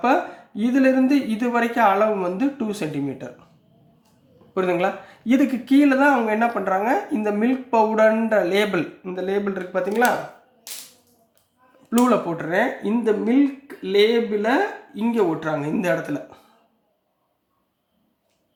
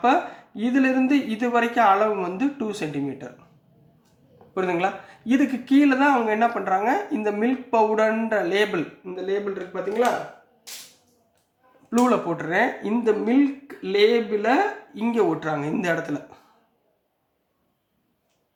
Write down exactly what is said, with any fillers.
இப்போ இதிலிருந்து இது வரைக்கும் அளவு வந்து டூ சென்டிமீட்டர். புரியுதுங்களா? இதுக்கு கீழே தான் அவங்க என்ன பண்ணுறாங்க, இந்த மில்க் பவுடர்ன்ற லேபிள், இந்த லேபிள் இருக்குது பார்த்தீங்களா, ப்ளூவில் போட்டுறேன். இந்த மில்க் லேபிளை இங்கே ஓட்டுறாங்க இந்த இடத்துல.